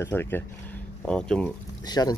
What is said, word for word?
그래서 이렇게 어, 좀 씨알은